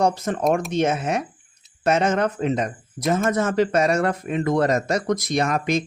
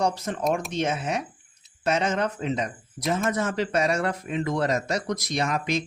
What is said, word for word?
option और दिया है पैराग्राफ एंडर, जहाँ जहाँ पे पैराग्राफ एंड हुआ रहता है कुछ यहाँ पे